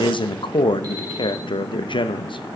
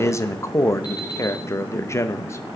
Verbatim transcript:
is in accord with the character of their generals.